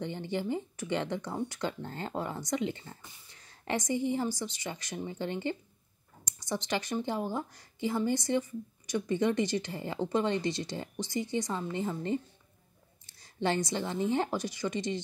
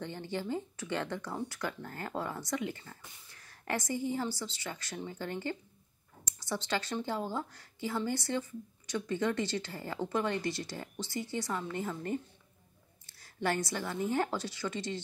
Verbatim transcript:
Together, यानी कि हमें टुगेदर काउंट करना है और आंसर लिखना है। ऐसे ही हम सब्सट्रैक्शन में करेंगे। सब्सट्रैक्शन में क्या होगा कि हमें सिर्फ जो बिगर डिजिट है या ऊपर वाली डिजिट है उसी के सामने हमने लाइंस लगानी है और जो छोटी डिजिट